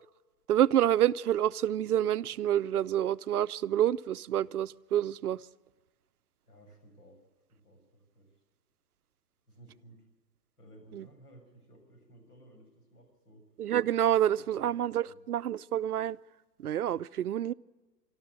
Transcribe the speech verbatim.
Da wird man auch eventuell auch so ein mieser Menschen, weil du dann so automatisch so belohnt wirst, sobald du was Böses machst. Ja, stimmt auch. Stimmt auch, du hast recht. Das ist nicht gut. Weil dann denkt man sich, ah, da kriege ich auch gleich hundert Dollar, wenn ich das mache. So. Ja, genau, dann ist man so, ah, man sollte das machen, das ist voll gemein. Naja, aber ich krieg einen Huni.